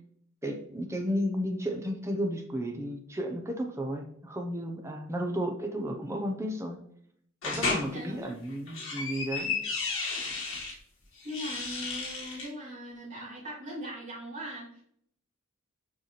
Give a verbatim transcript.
cái cái những, những chuyện thanh thanh gươm diệt quỷ thì chuyện nó kết thúc rồi, không như à, Naruto kết thúc ở mỗi One Piece thôi, nó vẫn là một cái bí ẩn gì gì đấy. Nhưng mà nhưng mà đạo hải tặc nó dài dòng quá à.